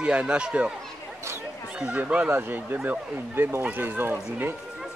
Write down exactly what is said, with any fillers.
Il y a un acheteur. Excusez-moi, là j'ai une, démangeaison du nez.